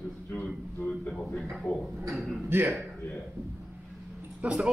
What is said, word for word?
Just do, do the whole thing before. Yeah. Yeah. That's the